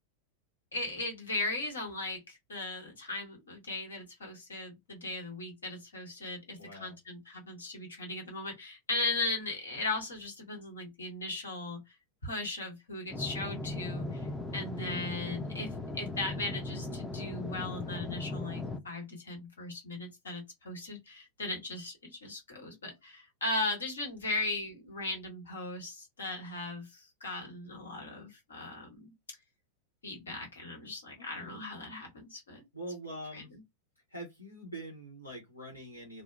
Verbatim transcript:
It it varies on, like, the the time of day that it's posted, the day of the week that it's posted, if the Wow. content happens to be trending at the moment, and then it also just depends on, like, the initial push of who it gets shown to, and then if if that manages to do well in that initial, like, five to ten first minutes that it's posted, then it just it just goes, but, uh, there's been very random posts that have gotten a lot of, um, feedback, and I'm just like, I don't know how that happens, but it's Well, pretty um, random. have you been, like, running any